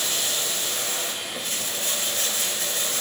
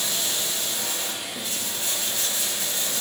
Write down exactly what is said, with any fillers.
(no speech)